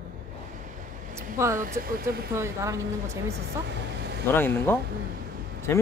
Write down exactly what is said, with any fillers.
오빠 어째, 어째부터 나랑 있는 거 재밌었어? 너랑 있는 거? 응.